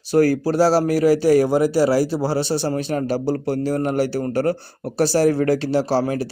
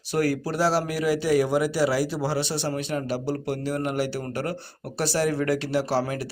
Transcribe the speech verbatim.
so ఇప్పుడు దాకా మీరు అయితే ఎవరైతే రైతు భరోసా సంబంధించిన డబ్బులు పొంది ఉన్న వాళ్ళైతే ఉంటారో ఒక్కసారి వీడియో కింద కామెంట్